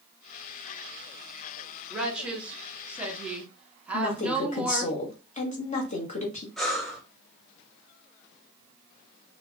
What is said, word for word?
Wretches, said he, have nothing no could more... console, and nothing could appease.